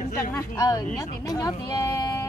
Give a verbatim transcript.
Chẳng nè, ờ nhớ tí nó nhớ tí